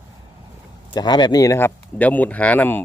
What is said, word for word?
จะหาแบบนี้นะครับเดี๋ยวมุดหาน